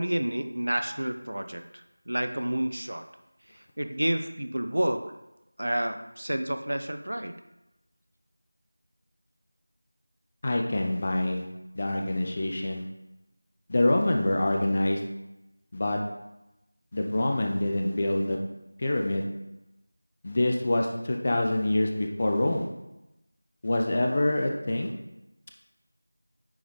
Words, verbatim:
only a na- national project like a moonshot. It gave people work, a sense of national pride. I can buy the organization. The Roman were organized, but the Roman didn't build the pyramid. This was two thousand years before Rome was ever a thing.